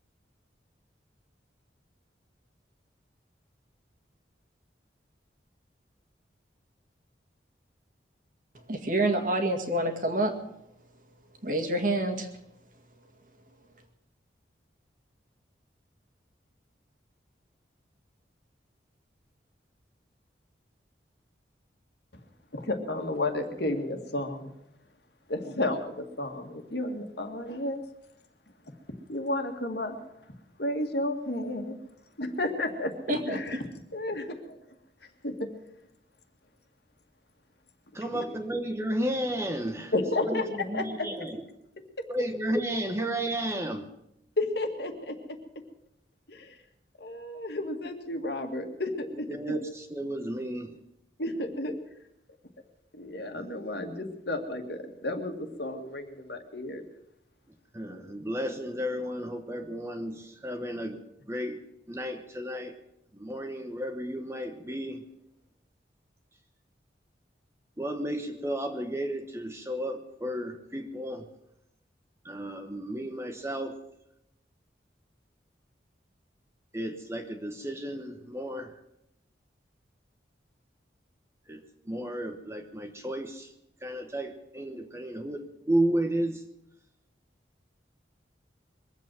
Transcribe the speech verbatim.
If you're in the audience, you want to come up, raise your hand. I don't know why that gave me a song. That sounded like a song. If you're in the audience, you want to come up, raise your hand. Come up and raise your hand. Raise your hand. Raise your hand. Here I am. Uh, was that you, Robert? Yes, it was me. Yeah, I don't know why I just felt like that. That was the song ringing in my ear. Uh, blessings, everyone. Hope everyone's having a great night tonight, morning, wherever you might be. What makes you feel obligated to show up for people? Uh, me, myself, it's like a decision more. It's more of like my choice kind of type thing, depending on who it, who it is.